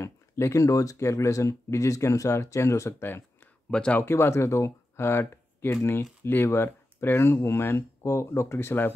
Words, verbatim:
लेकिन dose calculation disease के अनुसार चेंज हो सकता है। बचाव की बात करें तो heart, kidney, liver, pregnant women को डॉक्टर की सलाह